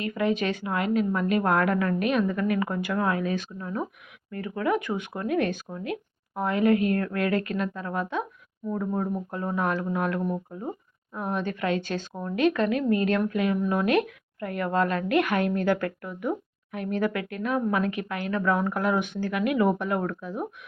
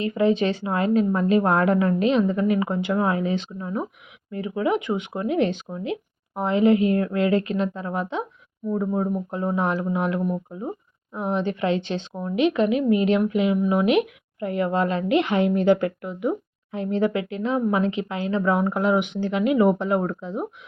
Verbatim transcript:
Deep fry చేసిన oil నేను మళ్ళీ వాడనండి, అందుకని నేను కొంచెం ఆయిల్ వేసుకున్నాను. మీరు కూడా చూసుకొని వేసుకోండి. ఆయిల్ హీ వేడెక్కిన తర్వాత మూడు మూడు ముక్కలు నాలుగు నాలుగు ముక్కలు అది ఫ్రై చేసుకోండి. కానీ మీడియం ఫ్లేమ్లోనే ఫ్రై అవ్వాలండి, హై మీద పెట్టొద్దు. హై మీద పెట్టినా మనకి పైన బ్రౌన్ కలర్ వస్తుంది కానీ లోపల ఉడకదు.